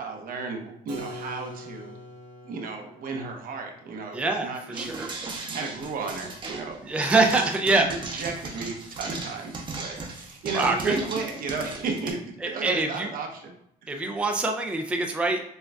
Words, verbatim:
uh, learn, you know, how to, you know, win her heart. You know, it was Yeah, not for sure. easy. Kind of grew on her. You know, Yeah, yeah. rejected me a ton of times, but you know, Wow, you good. couldn't quit. You know, you Hey, don't hey, if have you that option. if you want something and you think it's right,